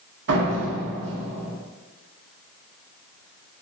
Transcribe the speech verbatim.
(no speech)